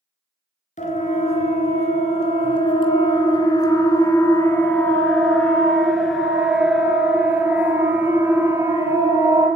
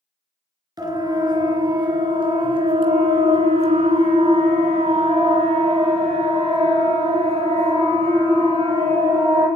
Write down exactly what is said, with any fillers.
(no speech)